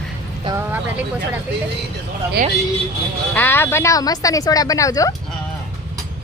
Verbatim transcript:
તો આપણે લીંબુ સોડા પી લઈએ. હા બનાવો, મસ્તની સોડા બનાવજો.